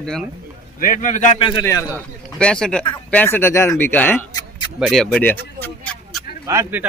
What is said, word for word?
Rate में बिका पैंसठ हजार का, पैंसठ पैंसठ हजार में बिका है। बढ़िया बढ़िया।